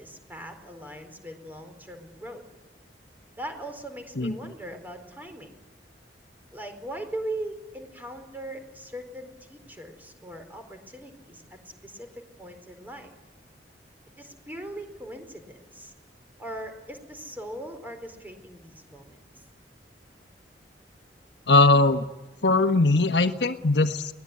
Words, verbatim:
this path aligns with long-term growth. That also makes me Mm. wonder about timing. Like, why do we encounter certain teachers or opportunities at specific points in life? It is purely coincidence, or is the soul orchestrating these moments? Uh, for me, I think this